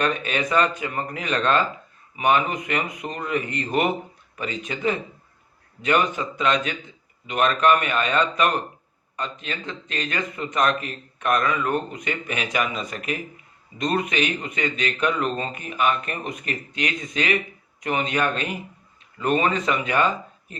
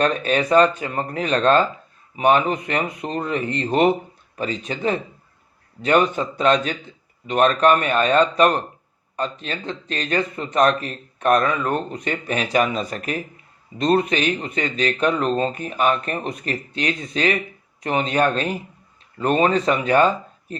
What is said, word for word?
पर ऐसा चमकने लगा मानो स्वयं सूर्य ही हो। परीक्षित, जब सत्राजित द्वारका में आया तब अत्यंत तेजस्विता के कारण लोग उसे पहचान न सके। दूर से ही उसे देखकर लोगों की आंखें उसके तेज से चौंधिया गईं। लोगों ने समझा कि